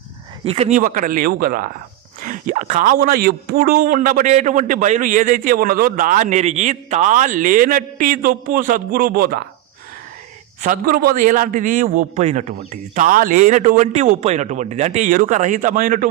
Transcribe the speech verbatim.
ఇక నీవు అక్కడ లేవు కదా. కావున ఎప్పుడూ ఉండబడేటువంటి బయలు ఏదైతే ఉన్నదో దాన్ని ఎరిగి తా లేనట్టి దొప్పు సద్గురు బోధ. సద్గురు బోధ ఎలాంటిది? ఒప్పైనటువంటిది, తా లేనటువంటి ఒప్పైనటువంటిది, అంటే ఎరుక రహితమైనటువంటి